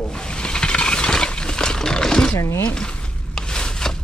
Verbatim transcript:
These are neat.